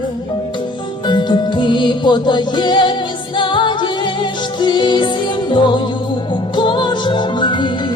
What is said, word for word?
Ти потаємні знаєш, ти зі мною у кожен мить.